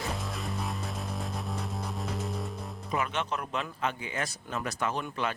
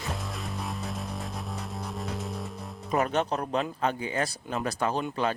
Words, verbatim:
Keluarga korban A G S enam belas tahun pelajar